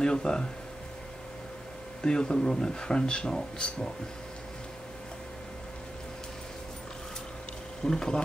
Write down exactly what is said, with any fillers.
the other the other run of French knots, but I'm going to put that